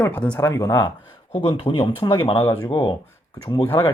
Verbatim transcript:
을 받은 사람이거나 혹은 돈이 엄청나게 많아가지고 그 종목이 하락할